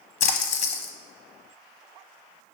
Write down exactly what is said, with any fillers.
(no speech)